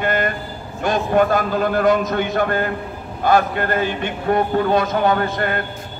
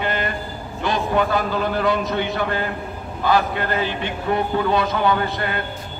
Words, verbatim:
লোকমত আন্দোলনের অংশ হিসাবে আজকের এই বিক্ষোভ পূর্ব সমাবেশে